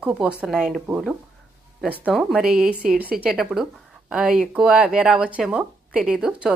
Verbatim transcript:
ఎక్కువ పూస్తున్నాయండి పూలు ప్రస్తుతం. మరి సీడ్స్ ఇచ్చేటప్పుడు ఎక్కువ అవే రావచ్చేమో తెలీదు, చూ